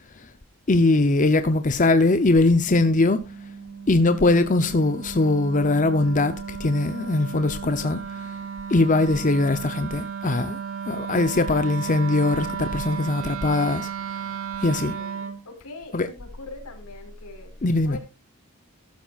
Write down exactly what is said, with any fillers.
Y ella como que sale y ve el incendio y no puede con su, su verdadera bondad que tiene en el fondo de su corazón, y va y decide ayudar a esta gente a, a, a decide apagar el incendio, rescatar personas que están atrapadas y así. Ok, okay. Me ocurre también que... Dime, dime.